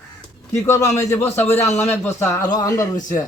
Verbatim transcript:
কি করবো আমি যে বস্তা বইরে আনলাম এক বস্তা আরো আনবার রয়েছে